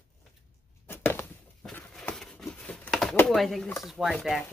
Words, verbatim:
Oh, I think this is wide back.